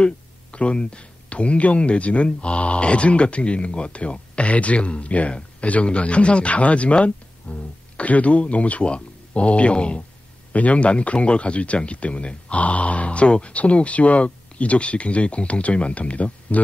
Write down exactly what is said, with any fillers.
그런 동경 내지는 아. 애증 같은 게 있는 것 같아요. 애증. 예. 애정도 아니고. 항상 애증. 당하지만 음. 그래도 너무 좋아. 오. B형이. 왜냐면 난 그런 걸 가지고 있지 않기 때문에. 아. 그래서 손호국 씨와 이적 씨 굉장히 공통점이 많답니다. 네.